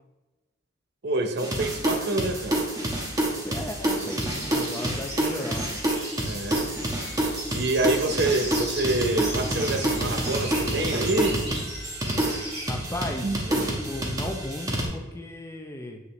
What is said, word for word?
Pô, esse é um pace bacana, né, cara? É. E aí você, você bateu dessas maratonas que tem aí? Rapaz, eu não muito, porque